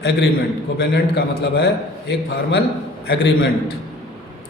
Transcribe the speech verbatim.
Agreement. Covenant का मतलब है एक फॉर्मल एग्रीमेंट।